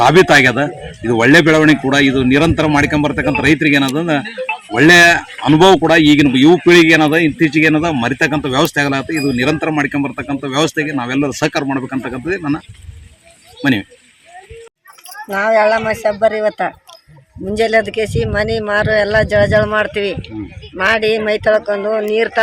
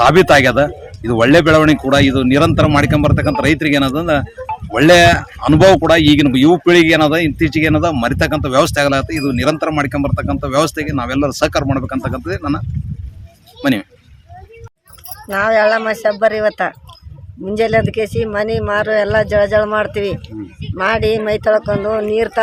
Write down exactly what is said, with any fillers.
ಸಾಬೀತಾಗ್ಯದ. ಇದು ಒಳ್ಳೆ ಬೆಳವಣಿಗೆ ಕೂಡ. ಇದು ನಿರಂತರ ಮಾಡ್ಕೊಂಬರ್ತಕ್ಕಂಥ ರೈತರಿಗೆ ಏನದಂದ್ರೆ ಒಳ್ಳೆಯ ಅನುಭವ ಕೂಡ. ಈಗಿನ ಯುವ ಪೀಳಿಗೆ ಏನದ ಇತ್ತೀಚೆಗೆ ಏನದ ಮರಿತಕ್ಕಂಥ ವ್ಯವಸ್ಥೆ ಆಗಲಾಗುತ್ತೆ. ಇದು ನಿರಂತರ ಮಾಡ್ಕೊಂಬರ್ತಕ್ಕಂಥ ವ್ಯವಸ್ಥೆಗೆ ನಾವೆಲ್ಲರೂ ಸಹಕಾರ ಮಾಡ್ಬೇಕಂತಕ್ಕಂಥದ್ದು ನನ್ನ ಮನವಿ. ನಾವು ಎಳ್ಳಮ್ಮ ಶಬ್ಬರ್ ಇವತ್ತ ಮುಂಜಾನೆ ಅದಕ್ಕೆ ಮನೆ ಮಾರು ಎಲ್ಲ ಜಳ ಜಳ ಮಾಡ್ತೀವಿ. ಮಾಡಿ ಮೈ ತೊಳ್ಕೊಂಡು ನೀರು